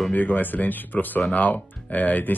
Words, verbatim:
comigo, é um excelente profissional, é, e tem